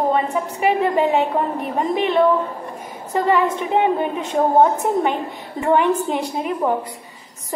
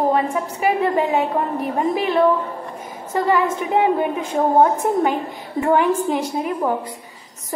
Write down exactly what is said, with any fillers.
and subscribe the bell icon given below. So guys, today I am going to show what's in my drawing stationery box.